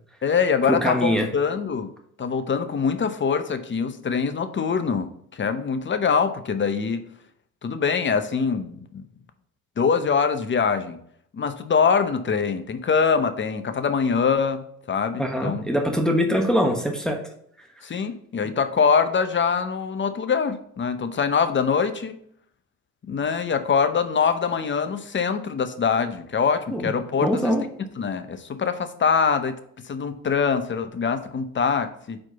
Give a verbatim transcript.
É, e agora Por tá caminha. voltando, tá voltando com muita força aqui os trens noturnos, que é muito legal, porque daí tudo bem, é assim, doze horas de viagem, mas tu dorme no trem, tem cama, tem café da manhã, sabe? Aham. Então, E dá pra tu dormir tranquilão, cem por cento. sim, e aí tu acorda já no, no outro lugar, né? Então tu sai nove da noite, né? E acorda nove da manhã no centro da cidade, que é ótimo, porque Pô, aeroporto às vezes tem bonzão. isso, né? É super afastado, aí tu precisa de um transfer, ou tu gasta com táxi.